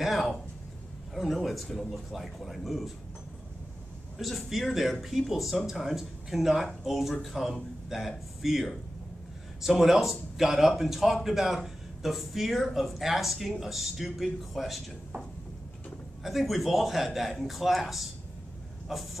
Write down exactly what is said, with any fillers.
Now, I don't know what it's going to look like when I move. There's a fear there. People sometimes cannot overcome that fear. Someone else got up and talked about the fear of asking a stupid question. I think we've all had that in class. A